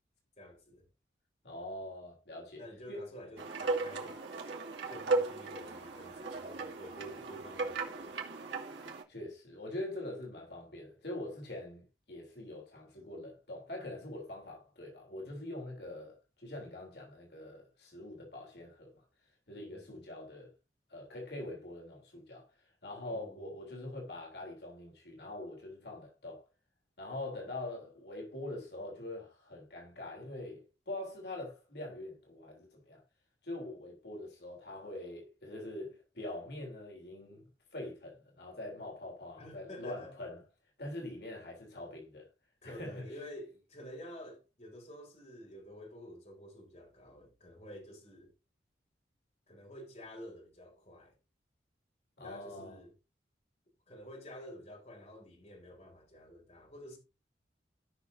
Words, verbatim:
这样子。哦，了解。那你就拿出来就就放进一个确实，我觉得这个是蛮方便的。所以我之前也是有尝试过冷冻，但可能是我的方法不对吧？我就是用那个，就像你刚刚讲的那个食物的保鲜盒嘛，就是一个塑胶的，呃，可以可以微波的那种塑胶。然后我我就是会把咖喱装进去，然后我就是放冷冻，然后等到微波的时候就会很尴尬，因为不知道是它的量有点多还是怎么样，就是我微波的时候它会就是表面呢已经沸腾了，然后再冒泡泡，然后再乱喷，但是里面还是超冰的。对，因为可能要有的时候是有的微波炉周波数比较高，可能会就是可能会加热的比较快。那就是可能会加热的比较快，然后里面没有办法加热大，或者是